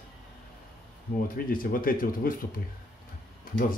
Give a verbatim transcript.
Вот видите, вот эти вот выступы